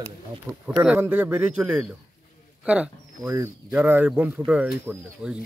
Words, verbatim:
ফুটানো ওখান থেকে বেরিয়ে চলে এলো কারা ওই যারা এই বোম ফুটা ই করলে ওই